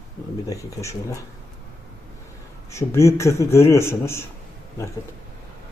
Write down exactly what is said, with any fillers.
Bir dakika şöyle. Şu büyük kökü görüyorsunuz. Bakın.